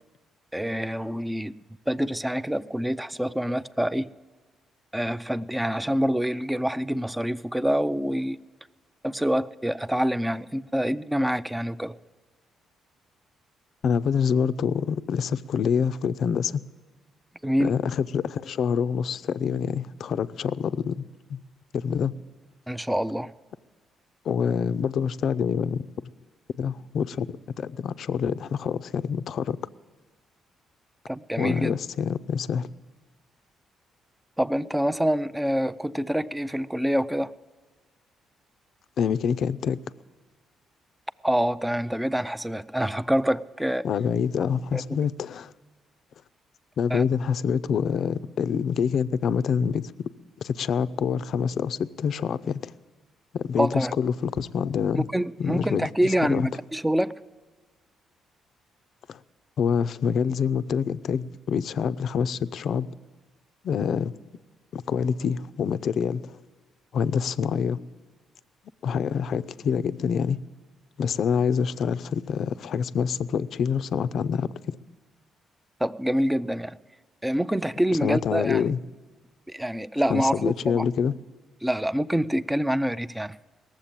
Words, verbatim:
آآ وبادرس يعني كده في كلية حاسبات ومعلومات فإيه، آآ فد يعني عشان برضه إيه الج الواحد يجيب مصاريف وكده وفي نفس الوقت أتعلّم يعني، أنت إيه الدنيا معاك يعني وكده؟ أنا بادرس برضه لسه في كلية في كلية هندسة. جميل. آآ آخر آخر شهر ونُص تقريبًا يعني هاتخرّج إن شاء الله الترم ده. إن شاء الله. وبرضه باشتغل يعني كده وبالفعل باتقدّم على شغل لإن إحنا خلاص يعني بنتخرّج. طب جميل جدًا. وبس يعني ربنا يسهّل. طب أنت مثلًا آآ كنت تراك إيه في الكلية وكده؟ آآ ميكانيكا إنتاج. آه تمام، أنت بعيد عن حاسبات، أنا فكّرتك أنا بعيد آه عن حاسبات. أنا آآ بعيد عن حاسبات والميكانيكا إنتاج عامةً بت بتتشعّب جوّه الخمس أو ست شُعب يعني، آه بيدرس تمام. كُلّه في القسم عندنا ممكن مش ممكن تحكي لي بيدرس عن حاجة واحدة. مجال شغلك؟ هو في مجال زي ما قُلت لك إنتاج بيتشعّب لخمس، ست شُعب، آآ quality وmaterial وهندسة صناعية وحاجا حاجات كتيرة جدًا يعني، بس أنا عايز أشتغل في ال في حاجة اسمها الsupply chain لو سمعت عنها قبل كده. طب جميل جدًا يعني. آآ ممكن تحكي لي المجال سمعت ده عن يعني ال يعني لأ عن ما الsupply أعرفوش chain قبل طبعًا. كده؟ لأ، لأ، ممكن تتكلم عنه يا ريت يعني.